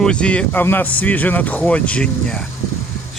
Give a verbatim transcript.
Друзі, а в нас свіже надходження.